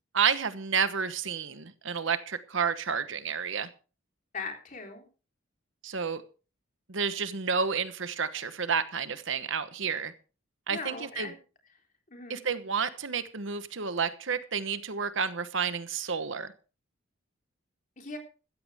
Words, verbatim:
I have never seen an electric car charging area. That too. So there's just no infrastructure for that kind of thing out here. I think No, if and they if mhm. they want to make the move to electric, they need to work on refining solar. Yeah.